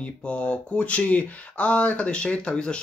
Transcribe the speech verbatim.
po kući, a kada je šetao izašao